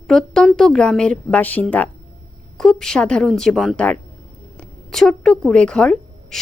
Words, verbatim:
প্রত্যন্ত গ্রামের বাসিন্দা। খুব সাধারণ জীবন তার। ছোট্ট কুঁড়ে ঘর,